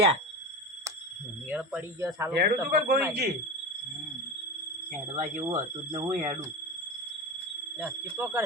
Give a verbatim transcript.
મેળ પડી ગયો સાલો હેડું તું કે ગોવિંદજી હેડવા જેવું હતું જ ને હું હેડું ચીપો કર